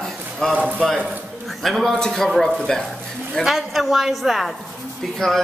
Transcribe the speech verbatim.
Um, but I'm about to cover up the back. And, and, and why is that? Because